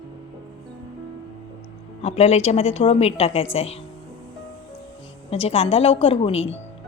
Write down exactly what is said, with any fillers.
आपल्याला याच्यामध्ये थोडं मीठ टाकायचं आहे म्हणजे कांदा लवकर होऊन येईल.